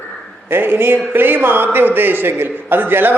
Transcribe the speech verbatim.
ഇനി ക്ലീം ആദ്യം ഉദ്ദേശിച്ചെങ്കിൽ അത് ജലം